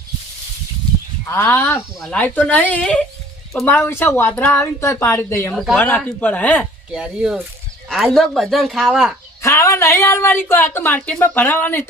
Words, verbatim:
હા લાઈટ તો નહીં પણ મારા વિશે વાદરા આવીને તો પાડી દઈએ અમે કાઢ રાખવી પડે હે કેરીઓ હાલ દો બધાને ખાવા ખાવા નહીં હાલવાની કોઈ આ તો માર્કેટમાં ભરાવાની